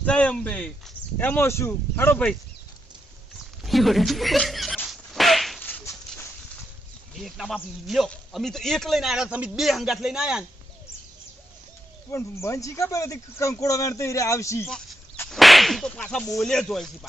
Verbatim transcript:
જય અંબે એમાં શું હાડો ભાઈ એક ના બાપ લ્યો અમે તો એક લઈને આવ્યા તમે બે હંગાત લઈને આયા પણ બંચી ખબર હતી કંકોડો વેણતો રે આવશી તો પાછા બોલે જ હોય છે